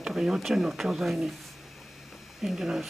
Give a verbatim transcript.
だから幼稚園の教材にいいんじゃないですか。